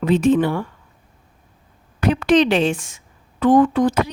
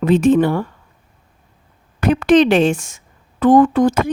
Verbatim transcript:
within a fifty days, two to three